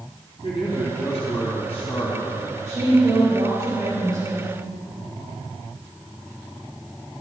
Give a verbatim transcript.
Begin just where you started.